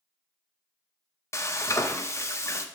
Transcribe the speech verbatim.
(no speech)